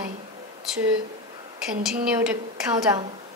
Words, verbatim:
to continue the countdown.